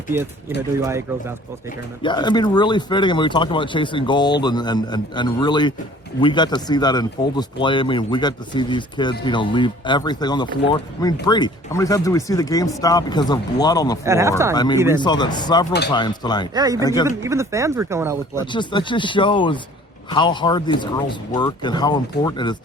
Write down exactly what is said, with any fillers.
fiftieth, you know, W I A Girls Basketball State Tournament. Yeah, I mean, really fitting. I mean, we talked about chasing gold, and, and, and, and really, we got to see that in full display. I mean, we got to see these kids, you know, leave everything on the floor. I mean, Brady, how many times do we see the game stop because of blood on the floor? At halftime, I mean, even. we saw that several times tonight. Yeah, even even, that, even the fans were coming out with blood. That just, that just shows how hard these girls work and how important it is